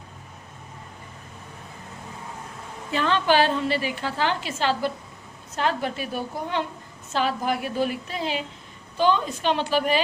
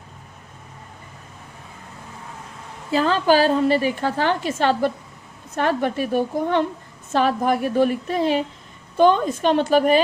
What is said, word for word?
यहाँ पर हमने देखा था कि सात बट सात बटे दो को हम सात भागे दो लिखते हैं, तो इसका मतलब है